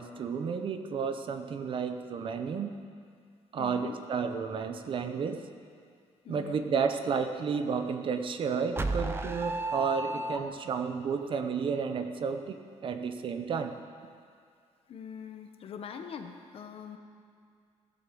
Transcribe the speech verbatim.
Too. Maybe it was something like Romanian or it's a Romance language, but with that slightly Balkan texture, it could uh, or it can sound both familiar and exotic at the same time. Mm, Romanian. Um,